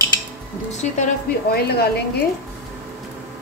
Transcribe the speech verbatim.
दूसरी तरफ भी ऑयल लगा लेंगे।